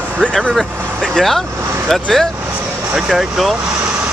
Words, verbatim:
Everybody, yeah? That's it? Okay, cool.